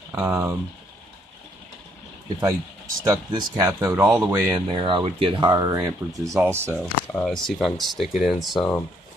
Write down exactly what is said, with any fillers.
Um, if I stuck this cathode all the way in there, I would get higher amperages also. Uh, see if I can stick it in some.